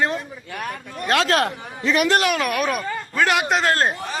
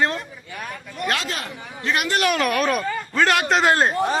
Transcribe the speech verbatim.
ನೀವು ಯಾಕೆ ಈಗ ಅಂದಿಲ್ಲ ಅವನು ಅವರು ವಿಡಿಯೋ ಆಗ್ತಾ ಇದೆ ಇಲ್ಲಿ